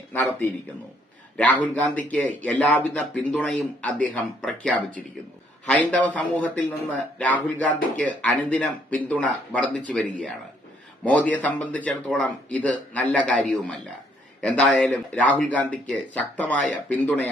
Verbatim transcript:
നടത്തിയിരിക്കുന്നു. രാഹുൽ ഗാന്ധിക്ക് എല്ലാവിധ പിന്തുണയും അദ്ദേഹം പ്രഖ്യാപിച്ചിരിക്കുന്നു. ഹൈന്ദവ സമൂഹത്തിൽ നിന്ന് രാഹുൽ ഗാന്ധിക്ക് അനുദിനം പിന്തുണ വർദ്ധിച്ചു വരികയാണ്. മോദിയെ സംബന്ധിച്ചിടത്തോളം ഇത് നല്ല കാര്യവുമല്ല. എന്തായാലും രാഹുൽ ഗാന്ധിക്ക് ശക്തമായ പിന്തുണയാണ്